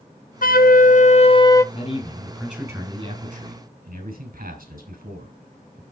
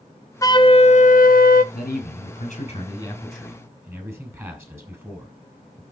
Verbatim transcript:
That evening the prince returned to the apple tree, and everything passed as before.